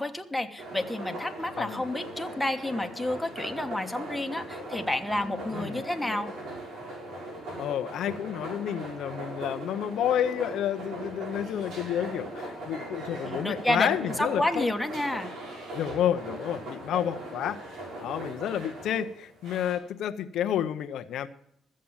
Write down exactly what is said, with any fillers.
Với trước đây, vậy thì mình thắc mắc là không biết trước đây khi mà chưa có chuyển ra ngoài sống riêng á, thì bạn là một người như thế nào? Ờ, ai cũng nói với mình là mình là mama boy, gọi là, d d d nói chung là cái đứa, kiểu, bị phụ thuộc vào bố mẹ Được gia đình quá ấy, chăm mình sóc rất là quá thích. nhiều đó nha. Đúng rồi, đúng rồi, bị bao bọc quá. Đó, mình rất là bị chê. Mà thực ra thì cái hồi mà mình ở nhà